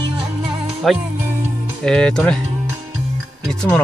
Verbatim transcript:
はい、えーとねいつもの